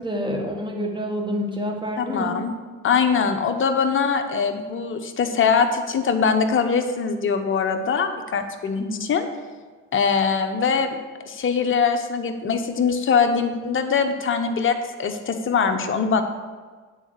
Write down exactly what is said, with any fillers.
de ona göre alalım. Cevap verdin mi? Tamam. Aynen. O da bana e, bu işte seyahat için tabii bende kalabilirsiniz diyor bu arada birkaç gün için. E, ve şehirler arasında gitmek istediğimi söylediğimde de bir tane bilet e, sitesi varmış. Onu bana